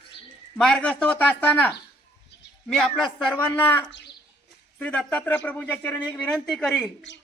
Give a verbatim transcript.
मार्गस्थ होत असताना मी आपल्या सर्वांना श्री दत्तात्रय प्रभूंच्या चरणी एक विनंती करीन